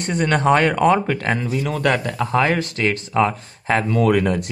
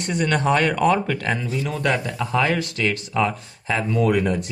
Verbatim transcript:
This is in a higher orbit, and we know that the higher states are have more energy.